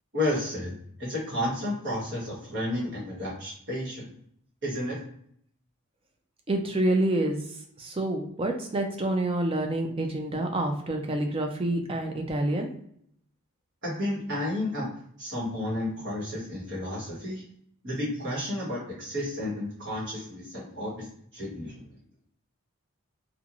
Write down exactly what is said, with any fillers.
Well said. It's a constant process of learning and adaptation, isn't it? It really is. So, what's next on your learning agenda after calligraphy and Italian? I've been eyeing up some online courses in philosophy. The big question about existence and consciousness have always intrigued me.